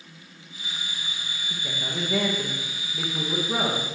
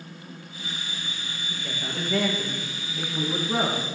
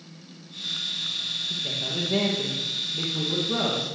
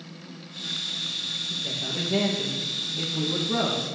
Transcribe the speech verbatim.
Set on example, the food will grow.